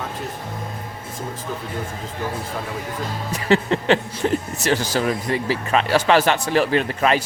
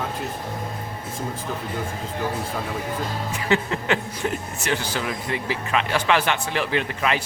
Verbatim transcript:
matches. There's some of the stuff he does, you just don't understand how he does it. It's sort of a big, big craze. I suppose that's a little bit of the craze.